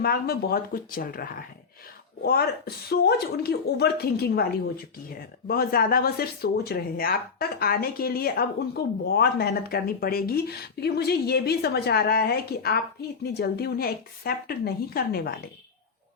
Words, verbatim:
दिमाग में बहुत कुछ चल रहा है और सोच उनकी ओवर थिंकिंग वाली हो चुकी है, बहुत ज़्यादा वह सिर्फ सोच रहे हैं। आप तक आने के लिए अब उनको बहुत मेहनत करनी पड़ेगी, क्योंकि मुझे ये भी समझ आ रहा है कि आप भी इतनी जल्दी उन्हें एक्सेप्ट नहीं करने वाले।